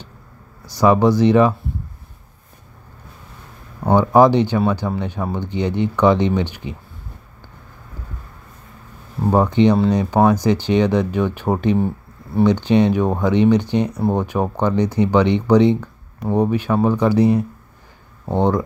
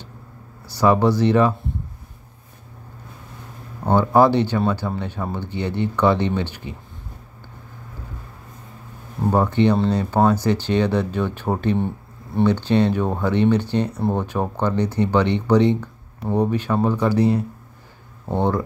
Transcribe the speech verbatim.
साबुत ज़ीरा और आधी चम्मच हमने शामिल किया जी काली मिर्च की। बाकी हमने पाँच से छः अदद जो छोटी मिर्चें, जो हरी मिर्चें वो चॉप कर ली थी बारीक बारीक, वो भी शामिल कर दी हैं। और